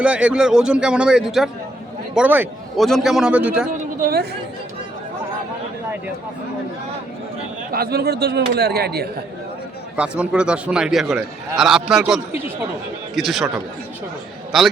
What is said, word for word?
এগুলোর ওজন কেমন হবে এই দুটার বড় ভাই? ওজন কেমন হবে দুটা? পাঁচ মণ করে দশ মণ বলে আর কি আইডিয়া। পাঁচ মণ করে দশ মণ আইডিয়া করে। আর আপনার কত? কিছু শর্ট হবে। কিছু শর্ট হবে তাহলে